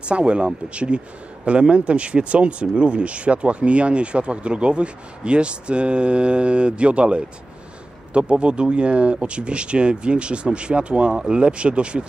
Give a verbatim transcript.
Całe lampy, czyli elementem świecącym również w światłach mijania i światłach drogowych jest dioda L E D. To powoduje oczywiście większy snop światła, lepsze doświetlenie.